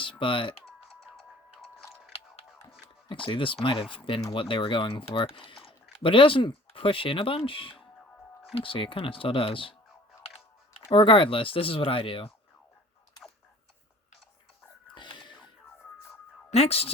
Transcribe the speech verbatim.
but actually this might have been what they were going for. But it doesn't push in a bunch? Actually, it kind of still does. Regardless, this is what I do. Next,